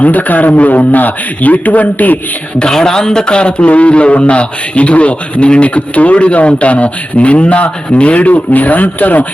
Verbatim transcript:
అంధకారంలో ఉన్నా, ఎటువంటి గాఢాంధకారపు లోయలో ఉన్నా, ఇదిగో నేను నీకు తోడుగా ఉంటాను. నిన్న నేడు నిరంతరం